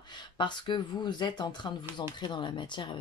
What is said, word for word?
parce que vous êtes en train de vous ancrer dans la matière avec